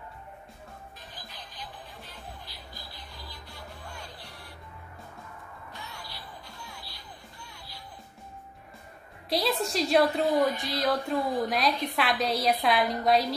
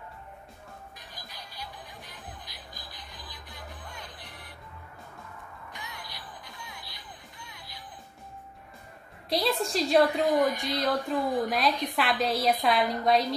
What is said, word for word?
Quem assistir de outro, de outro, né, que sabe aí essa língua aí,